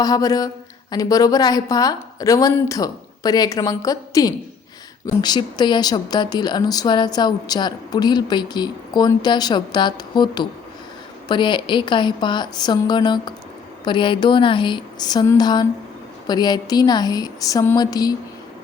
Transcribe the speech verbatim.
पहा बरं, आणि बरोबर आहे पहा रवंथ, पर्याय क्रमांक तीन. संक्षिप्त या शब्दातील अनुस्वाराचा उच्चार पुढीलपैकी कोणत्या शब्दात होतो? पर्याय एक आहे पहा संगणक, पर्याय दोन आहे संधान, पर्याय तीन आहे संमती,